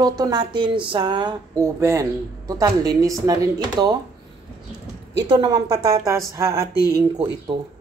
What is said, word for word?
Luto natin sa oven. Total, linis na rin ito. Ito naman patatas, haatiin ko ito.